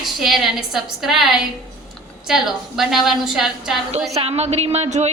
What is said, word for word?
Share અને subscribe. ચાલો બનાવવાનું ચાલુ. તો સામગ્રીમાં જોઈ